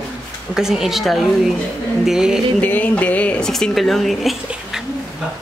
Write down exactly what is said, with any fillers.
Huwag kasing age tayo eh. Hindi, hindi, hindi. sixteen ka lang eh.